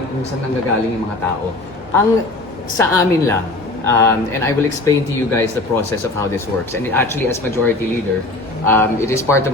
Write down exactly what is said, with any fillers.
kung saan nanggagaling yung mga tao. Ang sa amin lang, um, and I will explain to you guys the process of how this works. And actually, as majority leader, um, it is part of